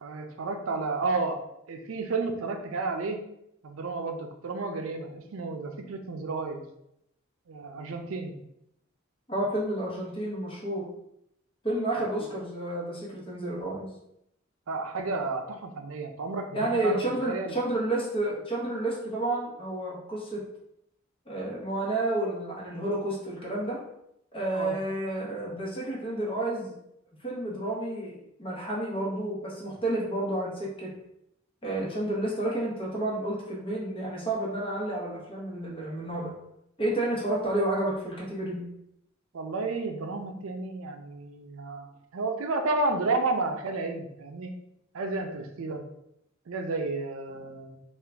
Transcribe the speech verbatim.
أنا اتفرجت على اه في فيلم اتفرجت كده عليه، كان دراما برضه، كان دراما وجريمة، اسمه ذا سيكريت ان ذا رايز، أرجنتيني. اه فيلم الارجنتين مشهور، فيلم اخد اوسكارز، ذا سيكريت ان ذا رايز. آه، حاجة تحفة فنية، أنت عمرك ما يعني تعرف تشاندر إزاي. تشاندر ليست تشاندر ليست طبعا هو قصة آه، معاناة وال- عن الهولوكوست والكلام ده. اه ذا سيكريت ان ذا ايز فيلم درامي ملحمي برضو، بس مختلف برضو عن سكة تشاندر ليست. ولكن انت طبعا قلت فيلمين، يعني صعب ان انا اعلي على الافلام من من النوع ده. ايه تاني اتفرجت عليه وعجبك في الكاتيجوري دي؟ والله دراما تاني يعني، آه، هو في بقى طبعا دراما مع خيال علمي، فاهمني؟ حاجة زي انترستيلر، حاجة زي